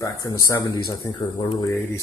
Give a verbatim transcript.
back in the seventies, I think, or early eighties.